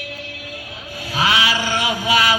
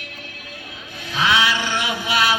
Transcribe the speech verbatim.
Arafah